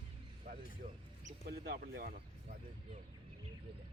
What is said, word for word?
વાદળી જો ઉપર લીધો આપણે લેવાનો વાદળી જો